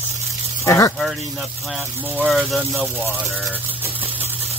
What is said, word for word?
are hurting the plant more than the water.